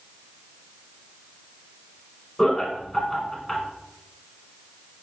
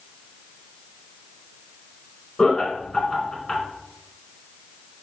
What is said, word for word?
(no speech)